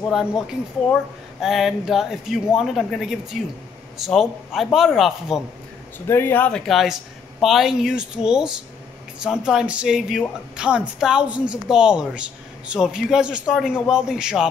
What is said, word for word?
what I'm looking for, and uh, if you want it, I'm gonna give it to you. So I bought it off of them. So there you have it, guys. Buying used tools can sometimes save you tons, thousands of dollars. So if you guys are starting a welding shop,